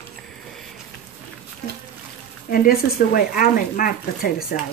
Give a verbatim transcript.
And this is the way I make my potato salad.